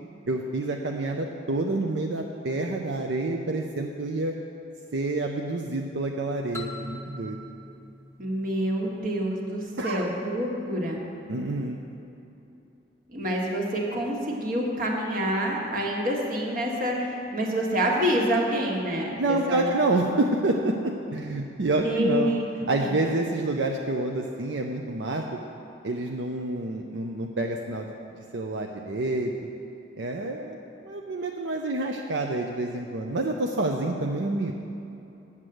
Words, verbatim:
Eu fiz a caminhada toda no meio da terra, da areia, parecendo que eu ia ser abduzido pelaquela areia. Muito doido. Meu Deus do céu, que loucura. Uhum. Mas você conseguiu caminhar ainda assim nessa... Mas você avisa alguém, né? Não, pior que não. Pior que não. Às vezes esses lugares que eu ando assim, é muito mato, eles não, não, não pegam sinal de celular direito. É... Eu me meto mais enrascada aí de vez em quando. Mas eu tô sozinho também, amigo.